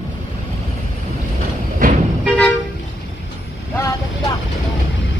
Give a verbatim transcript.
Dah, dah, dah.